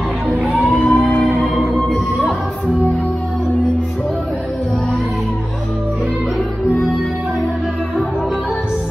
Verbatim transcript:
(no speech)